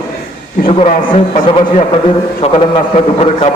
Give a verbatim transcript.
কৃষকরা আছে, পাশাপাশি আপনাদের সকালের নাস্তা, দুপুরের খাবার